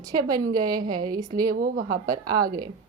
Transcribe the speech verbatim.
अच्छे बन गए हैं, इसलिए वो वहाँ पर आ गए।